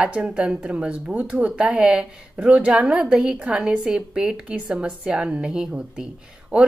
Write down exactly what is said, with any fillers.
पाचन तंत्र मजबूत होता है। रोजाना दही खाने से पेट की समस्या नहीं होती और